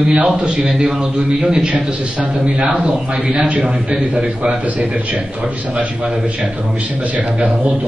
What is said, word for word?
Nel duemilaotto si vendevano due milioni e centosessantamila auto, ma i bilanci erano in perdita del quarantasei per cento, oggi siamo al cinquanta per cento, non mi sembra sia cambiato molto.